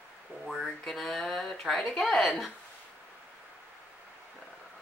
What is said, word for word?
we're gonna try it again.